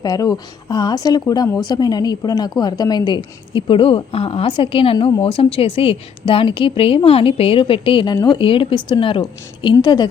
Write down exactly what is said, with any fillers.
చెప్పారు. ఆ ఆశలు కూడా మోసమేనని ఇప్పుడు నాకు అర్థమైంది. ఇప్పుడు ఆ ఆశకి నన్ను మోసం చేసి దానికి ప్రేమ అని పేరు పెట్టి నన్ను ఏడిపిస్తున్నారు. ఇంత